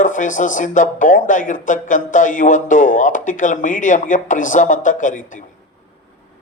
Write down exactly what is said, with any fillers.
Phases ಇಂದ bound ಆಗಿರ್ತಕ್ಕಂಥ ಈ ಒಂದು ಆಪ್ಟಿಕಲ್ ಮೀಡಿಯಂಗೆ ಪ್ರಿಸಮ್ ಅಂತ ಕರಿತೀವಿ.